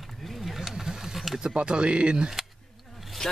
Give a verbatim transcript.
Jetzt Batterien.